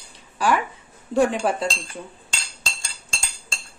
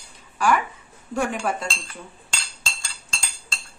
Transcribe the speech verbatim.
আর ধনেপাতা কুচো।